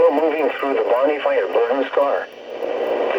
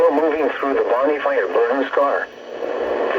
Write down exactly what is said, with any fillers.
We're moving through the Bonnie Fire burn scar.